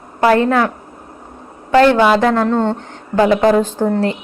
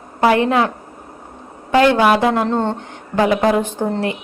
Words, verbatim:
పైన పై వాదనను బలపరుస్తుంది.